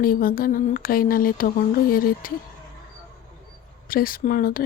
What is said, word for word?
ಇವಾಗ ನಾನು ಕೈನಲ್ಲಿ ತಗೊಂಡು ಈ ರೀತಿ ಪ್ರೆಸ್ ಮಾಡಿದ್ರೆ